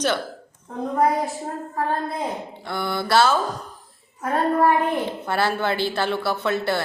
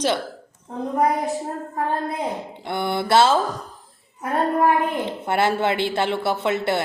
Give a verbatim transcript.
अनुबाई यशवंत फरांदे. गाव फरांदवाडी. फरांदवाडी, तालुका फलटण.